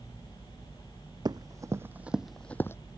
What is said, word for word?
(no speech)